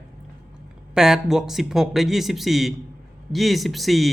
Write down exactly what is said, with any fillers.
แปดบวกสิบหกได้ยี่สิบสี่ ยี่สิบสี่